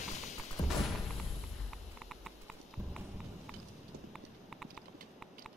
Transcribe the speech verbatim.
(no speech)